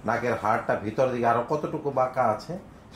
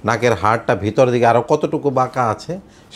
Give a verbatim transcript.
নাকের হাড়টা ভিতরের দিকে আরও কতটুকু বাঁকা আছে